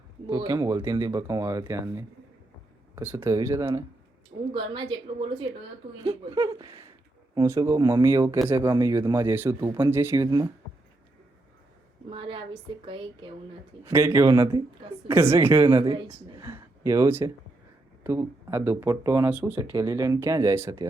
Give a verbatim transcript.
તું કેમ બોલતી નથી બકાઉ આવે ત્યાં ને કશું થયું છે તને હું ઘરમાં જેટલું બોલું છું એટલું તું નહીં બોલ હું શું કહું મમ્મી એવું કહે છે કે અમે યુદ્ધમાં જઈશું તું પણ જઈશ યુદ્ધમાં મારે આ વિશે કંઈ કહેવું નથી કંઈ કહેવું નથી કશું કહેવું નથી એવું છે તું આ દુપટ્ટો અને શું છે ઠેલી લઈને ક્યાં જાય છે અત્યારે